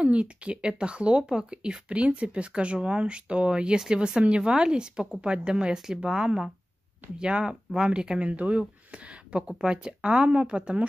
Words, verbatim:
Нитки — это хлопок, и в принципе скажу вам, что если вы сомневались покупать ДМС либо АМА, я вам рекомендую покупать АМА, потому